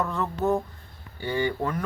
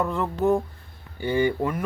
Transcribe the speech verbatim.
যোগ্য অন্য